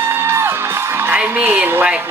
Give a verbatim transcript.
I mean, like